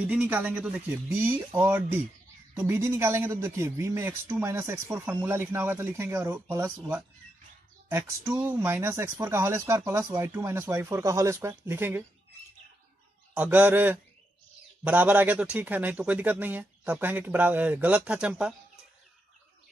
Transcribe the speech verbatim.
B D निकालेंगे तो देखिए बी और डी, तो बी डी निकालेंगे तो देखिए v में x to minus x four formula लिखना होगा तो लिखेंगे, और plus x to minus x four का whole square plus Y to minus Y four का होल स्क्वायर लिखेंगे। अगर बराबर आ गया तो ठीक है, नहीं तो कोई दिक्कत नहीं है। तब कहेंगे कि बराबर गलत था चंपा,